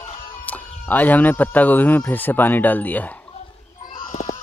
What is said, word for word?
आज हमने पत्ता गोभी में फिर से पानी डाल दिया है।